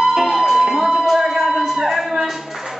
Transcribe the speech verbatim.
Multiple orgasms for everyone.